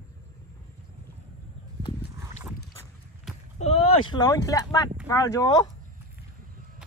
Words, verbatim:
ơi lối lẹ bắt vào vô